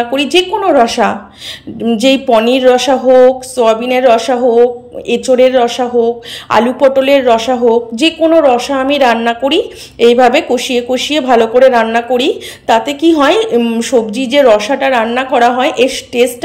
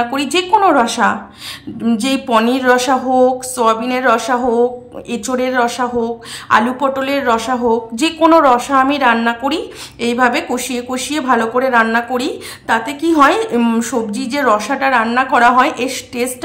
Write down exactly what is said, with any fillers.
করি যে কোনো রসা, যেই পনির রসা হোক, সয়াবিনের রসা হোক, এঁচোড়ের রসা হোক, আলু পটলের রসা হোক, যে কোনো রসা আমি রান্না করি এইভাবে কষিয়ে কষিয়ে ভালো করে রান্না করি। তাতে কি হয়, সবজি যে রসাটা রান্না করা হয় এর টেস্ট